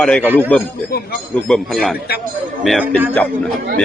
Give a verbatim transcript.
อะไรกับลูกเบิ้มลูกเบิ้มพันล้านแม่เป็นจับนะครับ